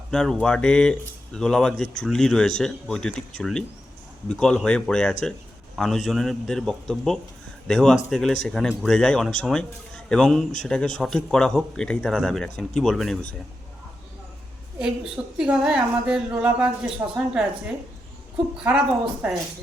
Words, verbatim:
আপনার ওয়ার্ডে লোলাবাগ যে চুল্লি রয়েছে, বৈদ্যুতিক চুল্লি বিকল হয়ে পড়ে আছে। মানুষজনদের বক্তব্য দেহ আসতে গেলে সেখানে ঘুরে যায় অনেক সময়, এবং সেটাকে সঠিক করা হোক, এটাই তারা দাবি রাখছেন। কি বলবেন এই বিষয়ে? এই সত্যি কথাই আমাদের লোলাবাগ যে শ্মশানটা আছে খুব খারাপ অবস্থায় আছে।